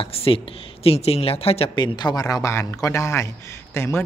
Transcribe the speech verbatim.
ศักดิ์สิทธิ์จริงๆแล้วถ้าจะเป็นทวารบาลก็ได้แต่เมื่อ